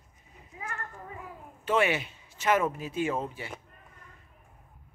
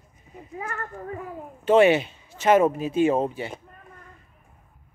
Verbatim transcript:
To je čarobný diobde.